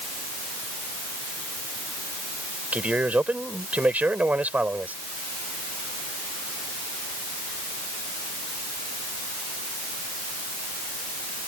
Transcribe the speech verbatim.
Keep your ears open to make sure no one is following us.